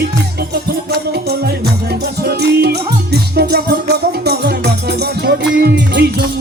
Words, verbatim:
কৃষ্ণ যখন কদম তলায় বাজায় বাঁশরি, কৃষ্ণ যখন কদম তলায় বাজায় বাঁশরি, এই জন্য